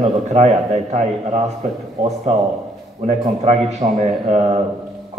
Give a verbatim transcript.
do kraja, da je taj rasplet ostao u nekom tragičnom